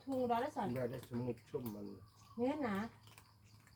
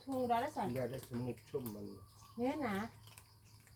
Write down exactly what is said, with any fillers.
ทุ่งเราได้สั่นเดี๋ยวได้สมุกชุ่มมันเนี่ยนะ